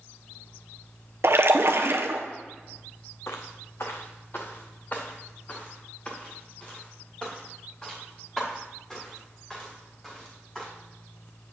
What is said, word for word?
(no speech)